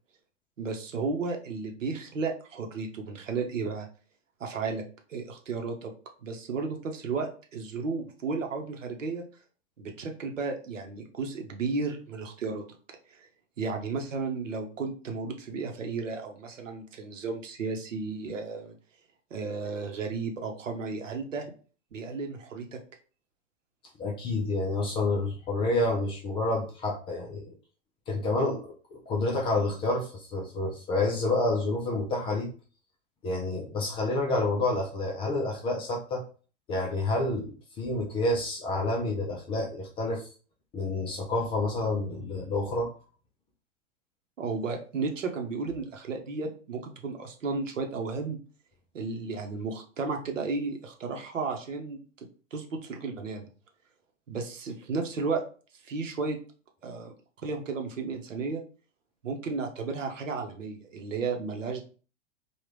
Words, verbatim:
بس هو اللي بيخلق حريته من خلال إيه بقى؟ أفعالك، آآ اختياراتك، بس برضه في نفس الوقت الظروف والعوامل الخارجية بتشكِّل بقى يعني جزء كبير من اختياراتك. يعني مثلًا لو كنت مولود في بيئة فقيرة أو مثلًا في نظام سياسي آآ آآ غريب أو قمعي، هل ده بيقلل من حريتك؟ أكيد يعني أصلًا الحرية مش مجرد حق يعني، لكن كمان قدرتك على الاختيار في في في في عِز بقى الظروف المتاحة ليك. يعني بس خلّينا نرجع لموضوع الأخلاق، هل الأخلاق ثابتة؟ يعني هل في مقياس عالمي للأخلاق يختلف من ثقافة مثلًا ل لأخرى؟ هو نيتشه كان بيقول إن الأخلاق ديّة ممكن تكون أصلًا شوية أوهام ال يعني المجتمع كده إيه، اخترعها عشان ت تضبط سلوك البني آدم، بس في نفس الوقت في شوية آآ قِيَم كده ومفاهيم إنسانية ممكن نعتبرها حاجة عالمية، اللي هي ما لهاش